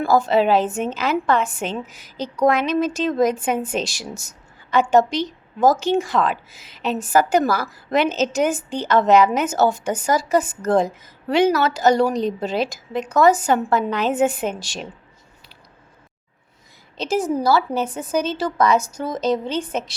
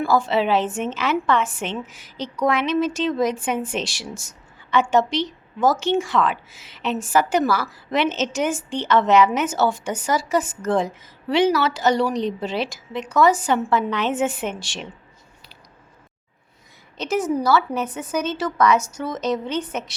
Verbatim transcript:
of arising and passing, equanimity with sensations. Atapi, working hard, and Satyama, when it is the awareness of the circus girl, will not alone liberate because Sampanna is essential. It is not necessary to pass through every section